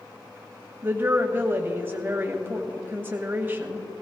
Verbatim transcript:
The durability is a very important consideration.